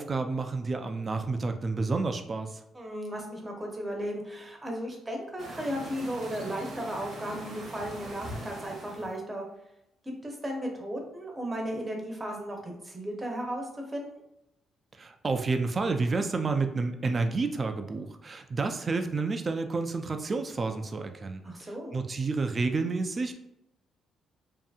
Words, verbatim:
Aufgaben machen dir am Nachmittag denn besonders Spaß? Hm, lass mich mal kurz überlegen. Also ich denke, kreative oder leichtere Aufgaben, die fallen mir nachmittags einfach leichter. Gibt es denn Methoden, um meine Energiephasen noch gezielter herauszufinden? Auf jeden Fall. Wie wär's denn mal mit einem Energietagebuch? Das hilft nämlich, deine Konzentrationsphasen zu erkennen. Ach so. Notiere regelmäßig